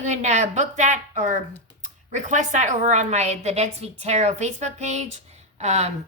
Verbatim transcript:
You can uh, book that or request that over on my The Dead Speak Tarot Facebook page. Um,